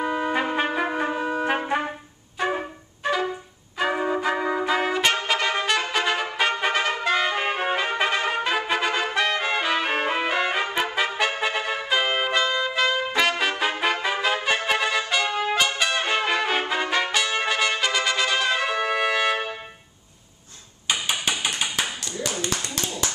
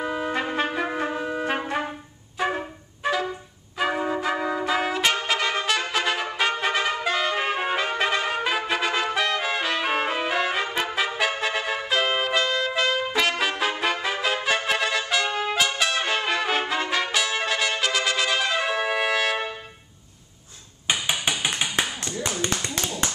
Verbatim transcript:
Very cool.